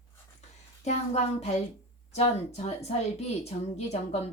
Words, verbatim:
태양광 발전 설비 정기 점검